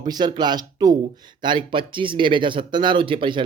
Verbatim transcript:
officer class two તારીખ પચીસ બે બે હજાર સત્તરના રોજ જે પરીક્ષા